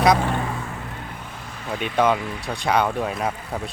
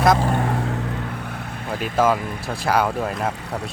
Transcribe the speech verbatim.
ครับสวัสดีตอนเช้าๆด้วยนะครับท่านผู้ชม